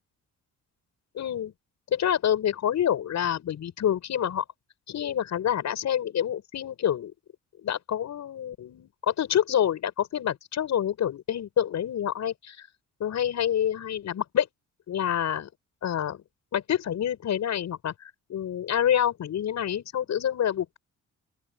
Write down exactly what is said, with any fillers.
Ừm, thế cho là tớ thấy khó hiểu là bởi vì thường khi mà họ khi mà khán giả đã xem những cái bộ phim, kiểu, đã có có từ trước rồi, đã có phiên bản từ trước rồi, như kiểu những cái hình tượng đấy thì họ hay nó hay hay hay là mặc định là, ờ, Bạch Tuyết phải như thế này hoặc là, ừm, Ariel phải như thế này ấy, xong tự dưng bây giờ bụp